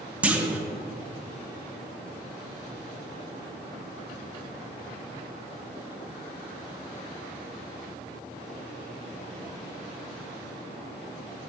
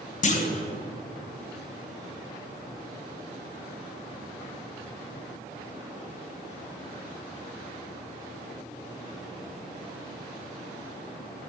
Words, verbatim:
(no speech)